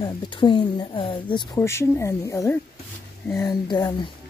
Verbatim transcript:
uh, between uh, this portion and the other. And um,